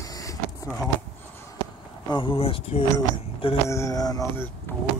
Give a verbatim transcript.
So, oh, who has to, and da da da da, and all this bullshit.